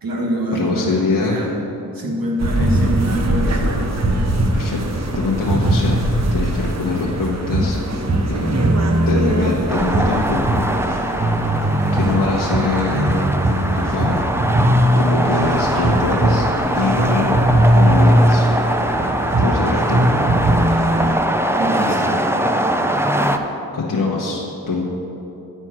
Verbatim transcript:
Claro que va. Retroceder. cincuenta y cinco minutos. Perfecto. Te contamos más allá. Tienes que responder las preguntas de repente. Quiero para saber. Continuamos.